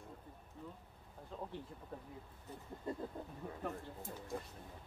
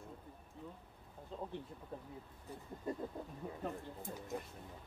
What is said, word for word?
Ну, also auch nicht, ich habe gar nicht.